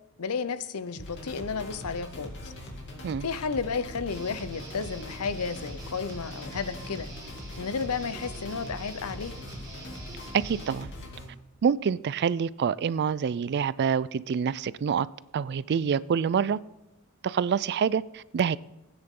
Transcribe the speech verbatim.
بلاقي نفسي مش بطيء ان انا ابص عليها خالص. مم. في حل بقى يخلي الواحد يلتزم بحاجه زي قائمه او هدف كده من غير بقى ما يحس ان هو بقى عبء عليه؟ أكيد طبعا، ممكن تخلي قائمة زي لعبة وتدي لنفسك نقط أو هدية كل مرة تخلصي حاجة، ده